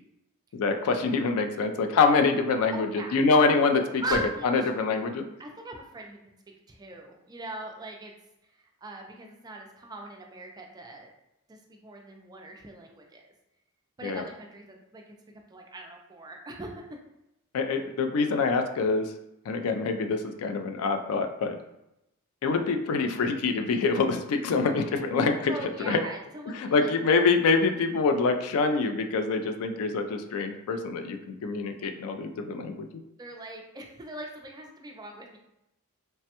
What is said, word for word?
Does that question even make sense? Like, how many different Oh, languages? Do yeah. you know anyone that speaks, like, Um, a ton of different languages? I think I have a friend who can speak two, you know, like, it's, uh, because it's not as common in America to to speak more than one or two languages, but in other Yeah. countries, uh, they can speak up to, like, I don't know, four. I I the reason I ask is and again, maybe this is kind of an odd thought, but it would be pretty freaky to be able to speak so many different Oh, languages, right? yeah, if someone can, Like, like you maybe maybe people would, like, shun you because they just think you're such a strange person that you can communicate in all these different languages. they're like they're like, "Something has to be wrong with you."